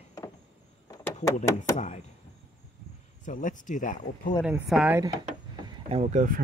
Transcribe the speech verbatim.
pulled inside. So let's do that. We'll pull it inside and we'll go from